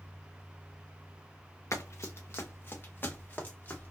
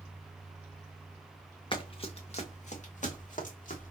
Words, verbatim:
(no speech)